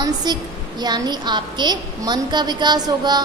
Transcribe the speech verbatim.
मानसिक यानी आपके मन का विकास होगा।